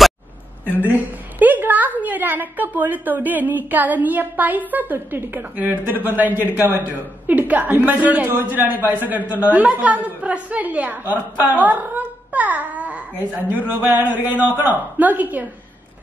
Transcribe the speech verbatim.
ഈ ഗ്ലാസ് നീ ഒരു അനക്ക പോലെ തൊടി എണീക്കാതെ നീ പൈസ തൊട്ടെടുക്കണം. എടുത്തിട്ട് എനിക്ക് എടുക്കാൻ പറ്റുമോ? എടുക്കാം. ചോദിച്ചിട്ടാണ് പൈസ എടുത്തോണ്ടത്. പ്രശ്നമില്ല. ഉറപ്പാണ്. അഞ്ഞൂറ് രൂപയാണ് ഒരു കൈ നോക്കണോ? നോക്കിക്കോ.